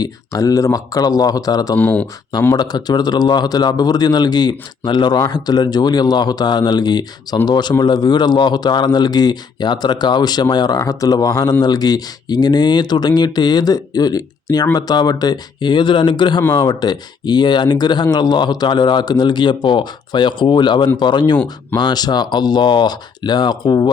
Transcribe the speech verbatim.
നല്ലൊരു മക്കൾ അല്ലാഹു തആല തന്നു, നമ്മുടെ കച്ചവടത്തിൽ അല്ലാഹു തആല അഭിവൃദ്ധി നൽകി, നല്ല റാഹത്തുള്ള ജോലി അല്ലാഹു തആല നൽകി, സന്തോഷമുള്ള വീട് അല്ലാഹു തആല നൽകി, യാത്രക്ക് ആവശ്യമായ റാഹത്തുള്ള വാഹനം നൽകി. ഇങ്ങനെ തുടങ്ങിയിട്ട് ഏത് നിഅമത്താവട്ടെ, ഏതൊരു അനുഗ്രഹമാവട്ടെ, ഈ അനുഗ്രഹങ്ങൾ അല്ലാഹു തആല ഒരാൾക്ക് നൽകിയപ്പോൾ ഫയഖൂൽ, അവൻ പറഞ്ഞു, മാഷാ അല്ലാഹ് ലാ ഖുവ